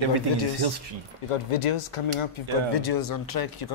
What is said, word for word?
Everything videos, is history. You've got videos coming up, you've yeah. got videos on track, you've got